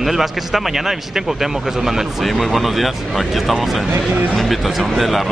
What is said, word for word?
Manuel Vázquez, esta mañana de visita en Cuauhtémoc, Jesús Manuel. Sí, muy buenos días. Aquí estamos en una invitación de la